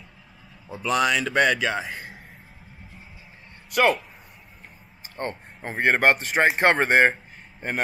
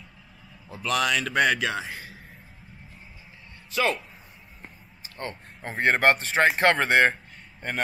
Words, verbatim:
or blind the bad guy. So, oh, don't forget about the striped cover there.